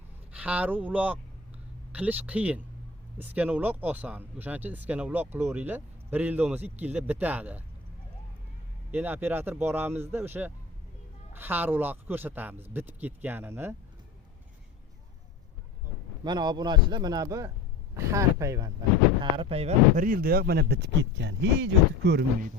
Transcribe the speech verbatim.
Xari uloq qilish qiyin. Iskana uloq oson. O'shaning uchun iskana uloq qilaveringlar. bir yilda bo'lmasa ikki yilda bitadi. Endi operator boramizda o'sha xari uloqni ko'rsatamiz, bitib ketganini. Mana obunachilar, mana bu xari payvand. Xari payvand bir yildayoq mana bitib ketgan. Hech o'tib ko'rinmaydi.